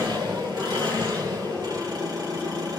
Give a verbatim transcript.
(no speech)